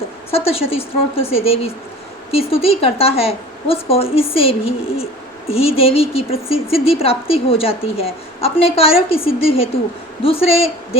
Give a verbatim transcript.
सप्तशती स्तोत्र से देवी की स्तुति करता है उसको इससे भी ही देवी की सिद्धि प्राप्ति हो जाती है। अपने कार्यों की सिद्धि हेतु दूसरे